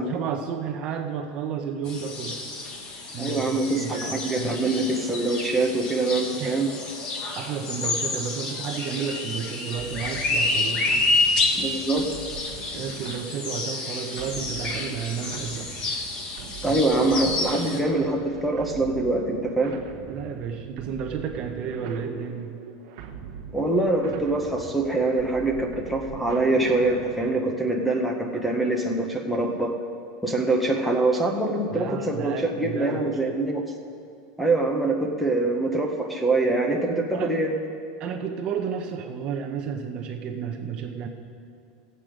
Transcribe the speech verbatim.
سبعة الصبح لحد ما تخلص اليوم ده كله. ايوه يا عم تصحى الحاجة تعمل لك السندوتشات وكده بقى فاهم؟ احلى سندوتشات يا باشا، مفيش حد يعمل لك سندوتشات دلوقتي معاك. بالظبط. السندوتشات وقتها خلاص دلوقتي انت تعتمد على نفسك. ايوه يا عم محدش بيعمل لحد فطار اصلا دلوقتي انت فاهم؟ لا يا باشا، انت سندوتشاتك كانت ايه ولا ايه الدنيا؟ والله انا كنت بصحى الصبح يعني الحاجة كانت بترفه عليا شوية انت فاهمني، كنت متدلع، كانت بتعمل لي سندوتشات مربى وسندوتشات حلاوة، وساعات برضه كنت باخد سندوتشات جبنة يعني زي الناس. ايوه يا عم انا كنت مترفه شوية يعني. انت كنت بتاخد ايه؟ انا كنت برضه نفس الحوار، يعني مثلا سندوتشات جبنه، سندوتشات لحمه.